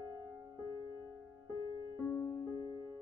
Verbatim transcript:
(no speech)